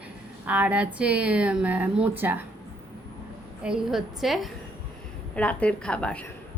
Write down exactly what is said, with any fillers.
আর আছে মোচা। এই হচ্ছে রাতের খাবার।